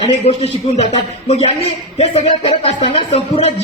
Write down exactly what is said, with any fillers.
अनेक गोष्टी शिकून जातात. मग यांनी हे सगळं करत असताना संपूर्ण